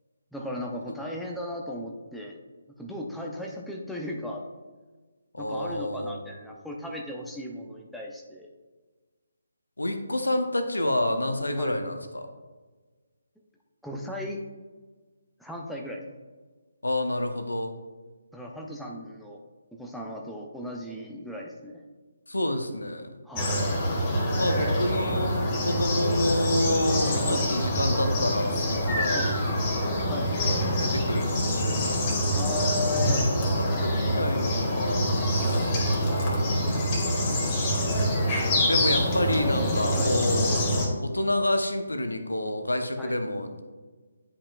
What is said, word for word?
だからなんかこう大変だなと思って、なんかどう対、対策というか、あなんかあるのかなみたいな。なんかこれ食べてほしいものに対して。おいっ子さんたちは何歳ぐはい。らいなんですか？ごさい、さんさいぐらいです。ああー、なるほど。だから、ハルトさんのお子さんはと同じぐらいですね。そうですね。はい。僕も一緒で、はい。ああ、でもやっぱりなんか、はい。大人がシンプルにこう、外食はい。でも